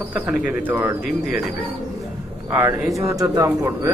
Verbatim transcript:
সপ্তাহখানেকের ভিতর ডিম দিয়ে দিবে। আর এই জোড়াটার দাম পড়বে